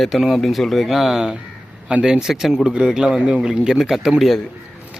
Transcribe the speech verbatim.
ஏற்றணும் அப்படின்னு சொல்கிறதுக்குலாம் அந்த இன்ஸ்ட்ரக்ஷன் கொடுக்குறதுக்குலாம் வந்து உங்களுக்கு இங்கேருந்து கத்த முடியாது.